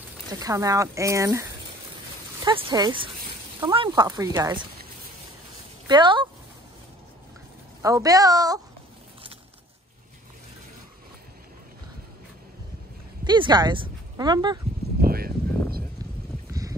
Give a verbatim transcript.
to come out and test taste the lime claw for you guys. Bill? Oh, Bill. These guys, remember? Oh, yeah.